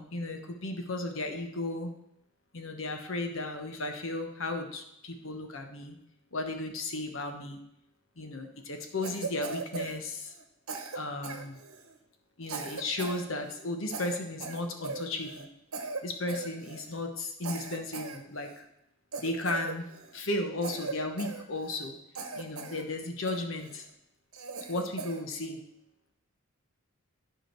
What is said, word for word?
You know, it could be because of their ego. You know, they're afraid that if I fail, how would people look at me? What are they going to say about me? You know, it exposes their weakness. Um, you know, it shows that, oh, this person is not untouchable. This person is not indispensable. Like, they can fail also. They are weak also. You know, there, there's the judgment, what people will say.